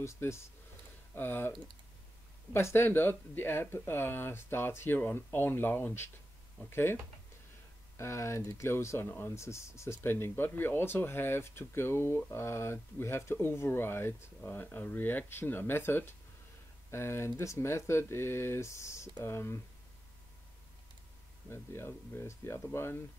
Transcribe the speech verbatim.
use this. Uh, by standard, the app uh, starts here on on launched, okay, and it goes on on sus suspending. But we also have to go. Uh, we have to override uh, a reaction, a method, and this method is um, where the other, where's the other one?